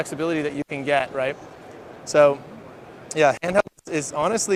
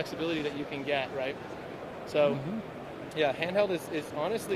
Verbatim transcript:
flexibility that you can get, right? So, yeah, handheld is, is honestly